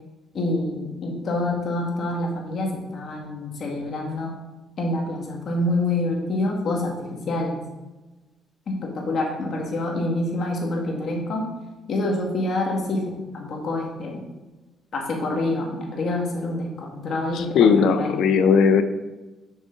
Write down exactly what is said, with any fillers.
y, y todo, todos, todas las familias estaban celebrando en la plaza. Fue muy, muy divertido, fuegos artificiales. Espectacular, me pareció lindísima y súper pintoresco. Y eso que yo fui a Recife, tampoco es que pasé por Río. En Río debe ser un descontrol. Sí, no, Río debe